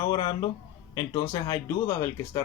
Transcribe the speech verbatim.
orando, entonces hay duda del que está